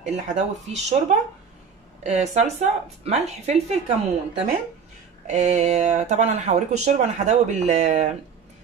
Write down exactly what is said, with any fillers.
اللي هدوب فيه الشوربه آه صلصه، ملح، فلفل، كمون. تمام. آه طبعا انا هوريكم الشوربه. انا هدوب